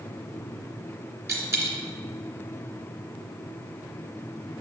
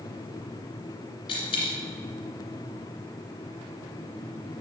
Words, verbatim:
(no speech)